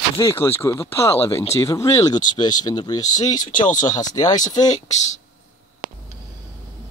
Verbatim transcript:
The vehicle is equipped with a park lever interior with a really good space within the rear seats, which also has the ISOFIX.